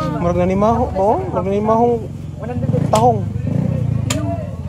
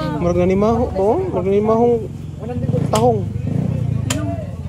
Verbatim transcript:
Murag na ni maho mo, murag na ni mahong tahong.